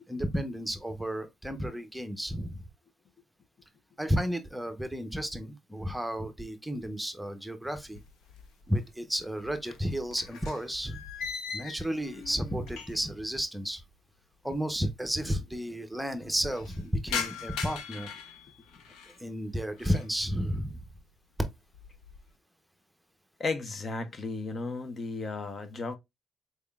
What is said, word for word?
independence over temporary gains. I find it uh, very interesting how the kingdom's uh, geography, with its uh, rugged hills and forests, naturally supported this resistance, almost as if the land itself became a partner in their defense. Exactly, you know, the uh,